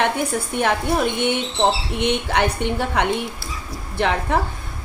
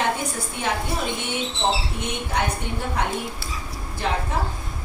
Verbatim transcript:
आती है, सस्ती आती है। और ये पॉप ये एक आइसक्रीम का खाली जार था,